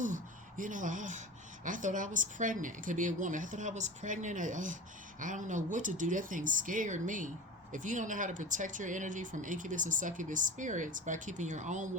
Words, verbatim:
oh, you know, I, I thought I was pregnant. It could be a woman. I thought I was pregnant. I, uh, I don't know what to do. That thing scared me. If you don't know how to protect your energy from incubus and succubus spirits by keeping your own